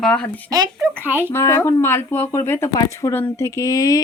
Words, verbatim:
বা হাত দিস না, একটু খাই। মা এখন মালপোয়া করবে, তো পাঁচ ফোড়ন থেকে